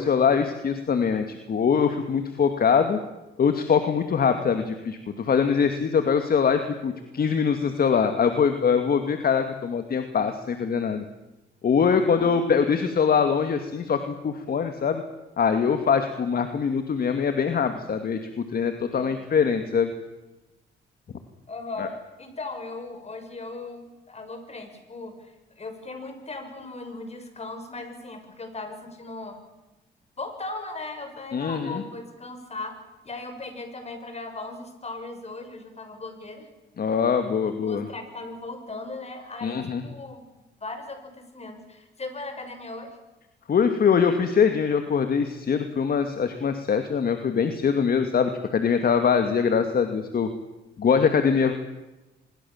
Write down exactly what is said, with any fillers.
celular, eu esqueço também, né? Tipo, ou eu fico muito focado, ou eu desfoco muito rápido, sabe? Tipo, tipo, eu tô fazendo exercício, eu pego o celular e fico, tipo, quinze minutos no celular. Aí eu vou, eu vou ver, caraca, eu tô mal tempo, passo, sem fazer nada. Ou eu, quando eu, eu deixo o celular longe assim, só fico com o fone, sabe? Aí eu faço, tipo, marco um minuto mesmo e é bem rápido, sabe? Aí, tipo, o treino é totalmente diferente, sabe? Uhum. É. Então, eu, hoje eu aloprei, tipo, eu fiquei muito tempo no, no descanso, mas assim, é porque eu tava sentindo, voltando, né? Eu falei, não, uhum. não, vou descansar. E aí eu peguei também pra gravar uns stories hoje, hoje eu tava blogueira. Ah, boa, boa. Mostrar que tava voltando, né? Aí, uhum. tipo, vários acontecimentos. Você foi na academia hoje? Fui, fui, hoje eu fui cedinho, hoje eu acordei cedo, fui umas, acho que umas sete da manhã, fui bem cedo mesmo, sabe? Tipo, a academia tava vazia, graças a Deus, que eu gosto de academia